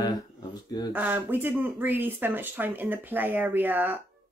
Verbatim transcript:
Yeah, that was good. Um, we didn't really spend much time in the play area